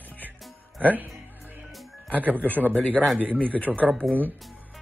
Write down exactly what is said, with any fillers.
Eh? Anche perché sono belli grandi e mica c'ho il crampon.